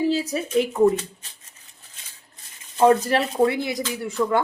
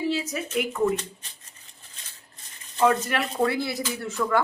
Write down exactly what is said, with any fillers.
নিয়েছে এই কড়ি, অরিজিনাল কড়ি নিয়েছে দিয়ে দুশো গ্রাম।